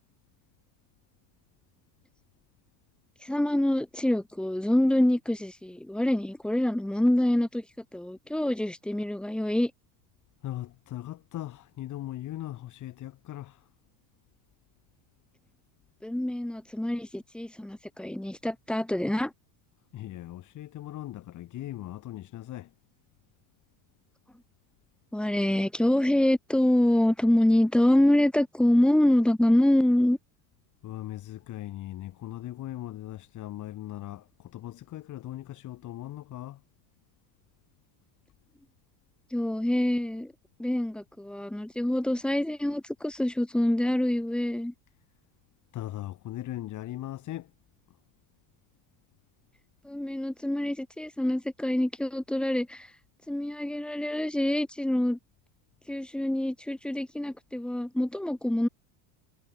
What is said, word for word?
貴様の知力を存分に駆使し、我にこれらの問題の解き方を享受してみるがよい。わかったわかった。二度も言うな。教えてやっから。文明のつまりし小さな世界に浸った後でな。いや、教えてもらうんだからゲームは後にしなさい。我、恭平と共に戯れたく思うのだがの。上目遣いに猫なで声まで出して甘えるなら、言葉遣いからどうにかしようと思わんのか。恭平、勉学は後ほど最善を尽くす所存であるゆえ。ただをこねるんじゃありません。文明のつまりし小さな世界に気を取られ、積み上げられるし、英知の吸収に集中できなくては元も子もない。